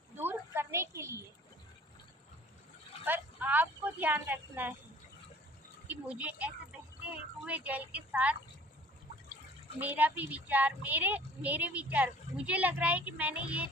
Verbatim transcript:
दूर करने के लिए। पर आपको ध्यान रखना है कि मुझे ऐसे बहते हुए जल के साथ मेरा भी विचार मेरे मेरे विचार मुझे लग रहा है कि मैंने ये